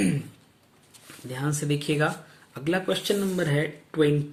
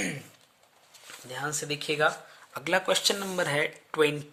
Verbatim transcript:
ध्यान से देखिएगा। अगला क्वेश्चन नंबर है ट्वेंटी